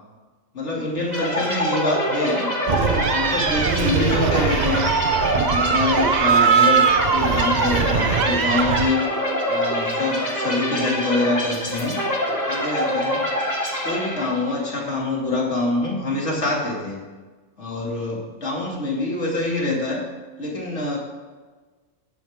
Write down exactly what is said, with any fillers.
मतलब Indian culture में ये बात है सभी की हेल्प वगैरह करते हैं, कोई भी काम हो, अच्छा काम हो बुरा काम हो, हमेशा साथ देते हैं। और टाउन्स में भी वैसा ही रहता है, लेकिन